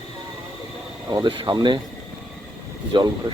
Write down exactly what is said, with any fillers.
আমাদের সামনে জল ভরে